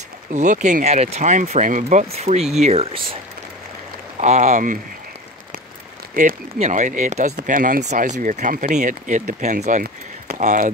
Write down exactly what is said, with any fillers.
looking at a time frame of about three years. Um, it, you know, it, it does depend on the size of your company. It, it depends on uh,